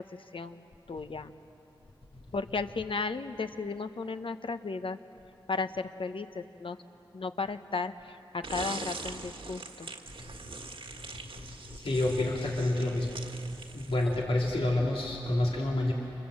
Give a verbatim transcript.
decisión tuya. Porque al final decidimos unir nuestras vidas para ser felices, no, no para estar a cada rato en disgusto. Sí, yo opino exactamente lo mismo. Bueno, ¿te parece si lo hablamos con más calma mañana?